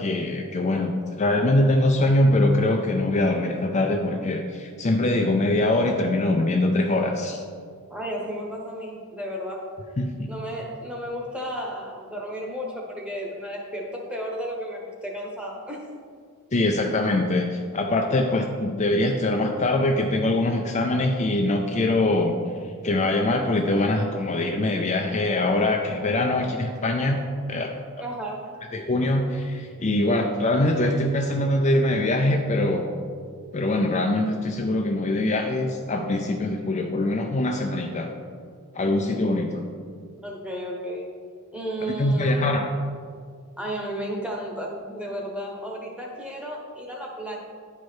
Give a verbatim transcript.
que, que bueno, realmente tengo sueño, pero creo que no voy a dormir esta tarde porque siempre digo media hora y termino durmiendo tres horas. Ay, así me pasa a mí, de verdad. No me, no me gusta dormir mucho porque me despierto peor de lo que me acosté cansada. Sí, exactamente. Aparte, pues debería estudiar más tarde, que tengo algunos exámenes y no quiero que me vaya mal porque tengo ganas como de irme de viaje ahora que es verano aquí en España, eh, Ajá. de junio. Y bueno, realmente todavía estoy pensando en dónde irme de viaje, pero, pero bueno, realmente estoy seguro que me voy de viajes a principios de julio, por lo menos una semanita, a algún sitio bonito. Ok, ok. ¿A ti te gusta Mm, viajar? ay, a mí me encanta, de verdad. Ahorita quiero ir a la playa.